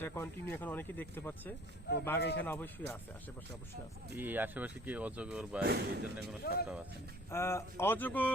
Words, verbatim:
Continue এখন অনেকেই দেখতে পাচ্ছে, তো বাঘ এখানে অবশ্যই আছে, আশেপাশে অবশ্যই আছে। এই আশেপাশে কি অজগর বা এই জন্য কোনো সপ্তাহ আছে? অজগর